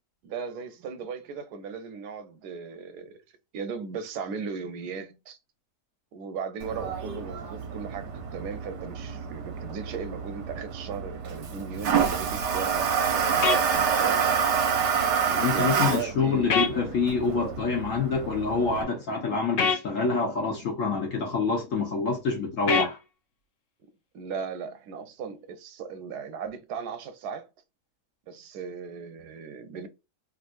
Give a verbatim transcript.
ده زي ستاند باي كده، كنا لازم نقعد آه، يا دوب بس اعمل له يوميات، وبعدين ورقه كله مظبوط، كل حاجته تمام، فانت مش ما بتبذلش اي مجهود، انت اخر الشهر كان مديني يوم اديت ورقه. فاهم؟ انت مثلا الشغل بيبقى فيه اوفر تايم عندك، ولا هو عدد ساعات العمل بتشتغلها وخلاص شكرا على كده، خلصت ما خلصتش بتروح؟ لا لا، احنا اصلا الص- العادي بتاعنا 10 ساعات بس. آه،